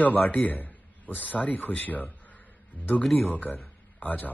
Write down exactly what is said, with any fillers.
बाटी है वो सारी खुशियां दुगनी होकर आ जाओ।